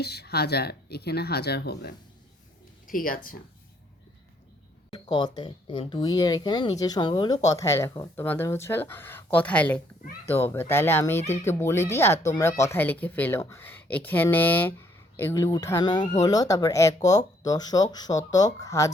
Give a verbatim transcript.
হাজার, এখানে হাজার হবে। ঠিক আছে, কতে দুই এর এখানে নিচের সংখ্যা হলো কথায় লেখো। তোমাদের হচ্ছে হলো কথায় লিখতে হবে। তাহলে আমি এদেরকে বলে দিই আর তোমরা কথায় লিখে ফেলো। এখানে এগুলি উঠানো হলো, তারপর একক, দশক, শতক, হাজার।